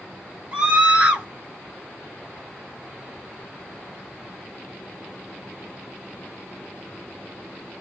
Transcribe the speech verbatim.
(no speech)